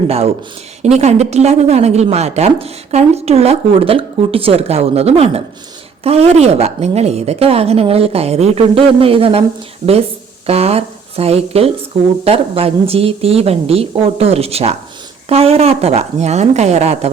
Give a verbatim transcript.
ഉണ്ടാവും. ഇനി കണ്ടിട്ടില്ലാത്തതാണെങ്കിൽ മാറ്റാം, കണ്ടിട്ടുള്ള കൂടുതൽ കൂട്ടിച്ചേർക്കാവുന്നതുമാണ്. കയറിയവ, നിങ്ങൾ ഏതൊക്കെ വാഹനങ്ങളിൽ കയറിയിട്ടുണ്ട് എന്ന് എഴുതണം. ബസ്, കാർ, സൈക്കിൾ, സ്കൂട്ടർ, വഞ്ചി, തീവണ്ടി, ഓട്ടോറിക്ഷ. കയറാത്തവ, ഞാൻ കയറാത്തവ